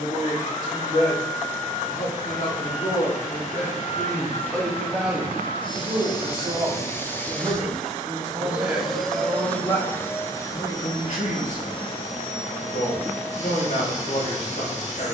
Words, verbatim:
that opening up the door to get free, open out the door and so on. The women on there, on the black, from the trees. Well, knowing that the dog is not